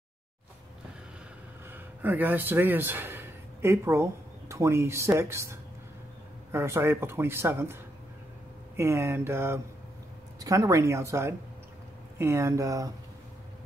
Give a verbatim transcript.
Alright guys, today is April twenty-sixth, or sorry, April twenty-seventh, and uh, it's kind of rainy outside, and uh,